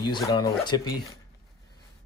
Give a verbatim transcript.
Use it on old Tippy.